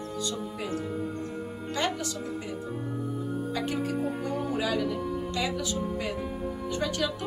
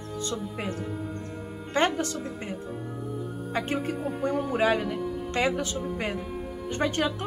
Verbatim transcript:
sobre pedra. Pedra sobre pedra. Aquilo que compõe uma muralha, né? Pedra sobre pedra. Deus vai tirar todo